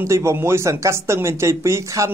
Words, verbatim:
ตีบมวยสังกัดตึงเมียนใจปีขัน